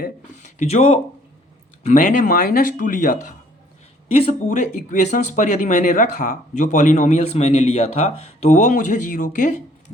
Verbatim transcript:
कि जो मैंने माइनस टू लिया था इस पूरे इक्वेशंस पर यदि मैंने रखा, जो पॉलिनोमियल्स मैंने लिया था, तो वो मुझे जीरो के